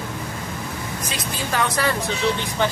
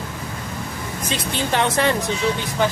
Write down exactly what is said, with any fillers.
sixteen thousand Suzuki Smash